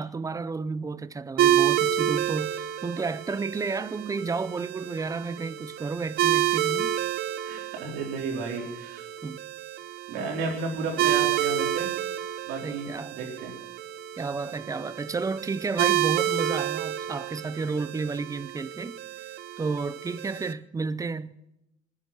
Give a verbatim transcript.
तुम्हारा रोल भी बहुत अच्छा था भाई, बहुत अच्छी। तुम तो तुम तो एक्टर निकले यार, तुम कहीं जाओ बॉलीवुड वगैरह में, कहीं कुछ करो एक्टिंग एक्टिंग में। अरे नहीं भाई, मैंने अपना पूरा प्रयास किया वैसे, बाकी क्या देखते हैं। क्या बात है, क्या बात है। चलो ठीक है भाई, बहुत मज़ा आया आपके साथ ये रोल प्ले वाली गेम खेल के। तो ठीक है, फिर मिलते हैं।